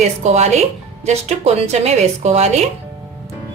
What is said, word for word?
వేసుకోవాలి, జస్ట్ కొంచెమే వేసుకోవాలి.